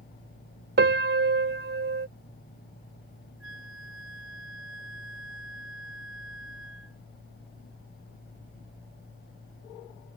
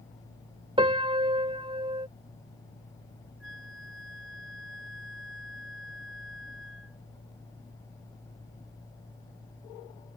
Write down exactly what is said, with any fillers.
(no speech)